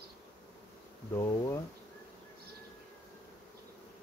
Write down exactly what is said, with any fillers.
doa